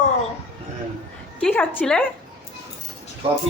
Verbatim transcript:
কি খাচ্ছিলে? কফি।